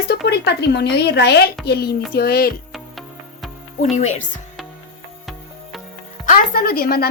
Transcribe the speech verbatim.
Esto por el patrimonio de Israel y el inicio del universo. Hasta los diez mandamientos.